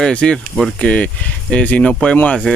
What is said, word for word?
decir, porque eh, si no podemos hacer